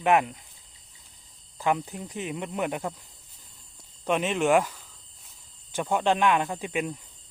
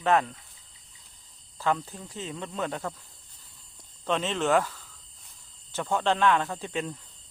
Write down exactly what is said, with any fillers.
ด้านทำทิ้งที่มืดๆนะครับตอนนี้เหลือเฉพาะด้านหน้านะครับที่เป็น